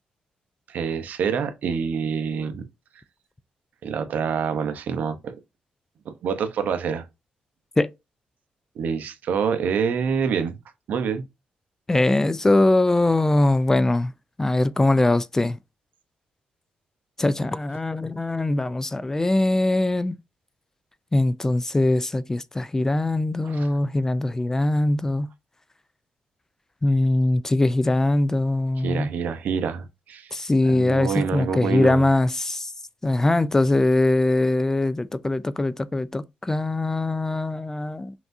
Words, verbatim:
eh, cera y, y la otra, bueno, sí, no. Votos por la cera. Sí. Listo. Eh, bien, muy bien. Eso, bueno, a ver cómo le va a usted. Chachán, vamos a ver. Entonces aquí está girando, girando, girando. Mm, sigue girando. Gira, gira, gira. Sí, a Algo veces bueno, como algo que gira bueno. más. Ajá, entonces le toca, le toca, le toca, le toca.